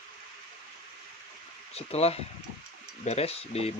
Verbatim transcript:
Setelah beres di